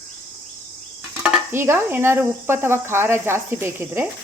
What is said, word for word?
ಈಗ ಏನಾದ್ರು ಉಪ್ಪು ಅಥವಾ ಖಾರ ಜಾಸ್ತಿ ಬೇಕಿದ್ರೆ